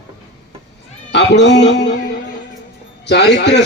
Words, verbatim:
આપણું ચારિત્ર્ય